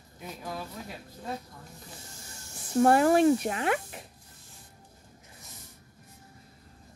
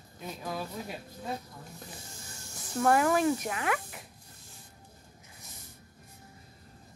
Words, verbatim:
Oh, look at that's funny. Smiling Jack?